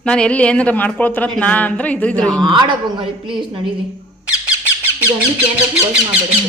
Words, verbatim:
ನಾನು ಎಲ್ಲಿ ಏನಾರ ಮಾಡ್ಕೊಳ್ತಾರ ನಾ ಅಂದ್ರೆ ಇದು ಇದ್ರ ಆಡ ಪೊಂಗಲಿ ಪ್ಲೀಸ್ ನಡೀರಿ ಇದು ಅಂದಕ್ಕೆ ಏನಾರ ಕ್ಲೋಸ್ ಮಾಡಬೇಡಿ